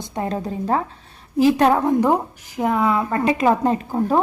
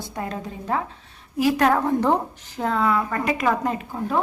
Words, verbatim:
ತೋರಿಸ್ತಾ ಇರೋದ್ರಿಂದ ಈ ಥರ ಒಂದು ಬಟ್ಟೆ ಕ್ಲಾತ್ನ ಇಟ್ಕೊಂಡು